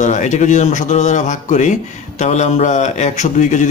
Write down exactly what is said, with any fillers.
এটাকে যদি আমরা সতেরো দ্বারা ভাগ করি তাহলে আমরা একশো দুই কে যদি